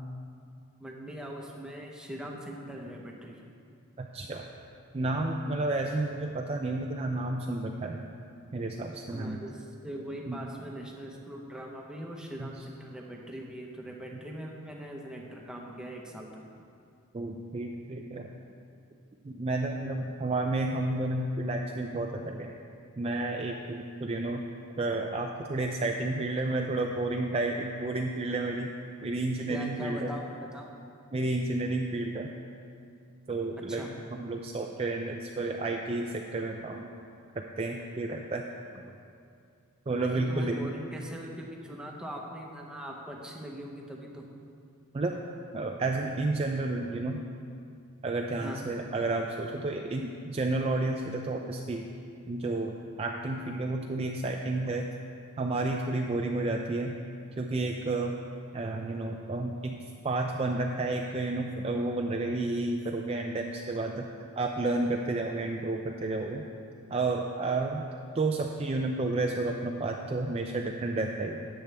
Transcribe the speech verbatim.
मंडी house में Shriram centre laboratory. अच्छा। नाम मतलब ऐसे मुझे पता नहीं, लेकिन हाँ नाम सुन रखा है मेरे हिसाब से हाँ मैंने। इससे वही पास में नेशनल स्कूल ऑफ ड्रामा भी है और श्रीराम सेंटर लेबोरेटरी भी है, तो लेबोरेटरी में भी मैंने एज एन एक्टर काम किया है एक साल तक। तो ठीक ठीक है। मैं तो मतलब हमारे में हम दोनों की फील्ड एक्चुअली बहुत अलग है। मैं एक यू नो आपको थोड़ी एक्साइटिंग फील्ड है, मैं थोड़ा बोरिंग टाइप बोरिंग फील्ड है मेरी। मेरी क्या इंजीनियरिंग क्या फील्ड है। बताओ बताओ। मेरी इंजीनियरिंग फील्ड है। तो अच्छा। लाइक हम लोग सॉफ्टवेयर इंडस्ट्री पर आईटी सेक्टर में काम करते हैं, ये रहता है। तो मतलब आईटी बिल्कुल तुम्हारी ही- बोरिंग कैसे हुई, क्योंकि चुना तो आपने ही था ना, आपको अच्छी लगी होगी तभी तो। मतलब as an in general you know अगर ध्यान हाँ। से अगर आप सोचो तो इन जनरल ऑडियंस के लिए तो ऑब्वियसली जो एक्टिंग फील्ड है वो थोड़ी एक्साइटिंग है। हमारी थोड़ी बोरिंग हो जाती है, क्योंकि एक यू नो एक पाथ बन रखा है, एक यू नो वो बन रखा है कि यही करोगे एंड देन उसके बाद आप लर्न करते जाओगे एंड ग्रो करते जाओगे। और अ, तो सबकी यू नो प्रोग्रेस और अपना पाथ तो हमेशा डिफरेंट रहता है।